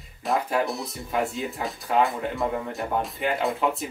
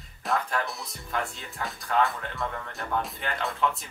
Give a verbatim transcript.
Nachteil, man muss ihn quasi jeden Tag tragen oder immer, wenn man mit der Bahn fährt, aber trotzdem